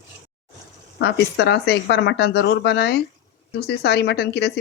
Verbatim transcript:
आप इस तरह से एक बार मटन ज़रूर बनाएं। दूसरी सारी मटन की रेसिपी